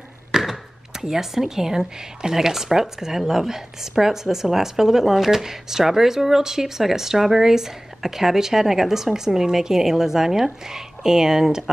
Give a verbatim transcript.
Yes, in a can. And I got sprouts because I love the sprouts, so this will last for a little bit longer. Strawberries were real cheap, so I got strawberries, a cabbage head, and I got this one because I'm going to be making a lasagna. And